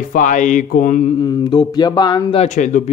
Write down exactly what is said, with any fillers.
Fai con doppia banda, c'è il doppio